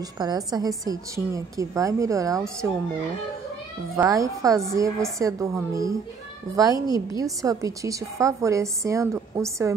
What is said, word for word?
para essa receitinha que vai melhorar o seu humor, vai fazer você dormir, vai inibir o seu apetite, favorecendo o seu